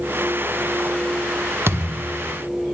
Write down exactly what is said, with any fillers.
(no speech)